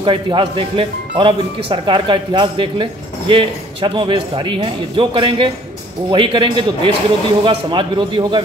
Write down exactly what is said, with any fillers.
का इतिहास देख ले और अब इनकी सरकार का इतिहास देख ले। ये छद्मवेशधारी हैं, ये जो करेंगे वो वही करेंगे जो देश विरोधी होगा, समाज विरोधी होगा।